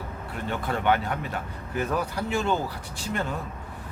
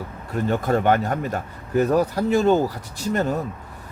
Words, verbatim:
그런 역할을 많이 합니다. 그래서 산유로 같이 치면은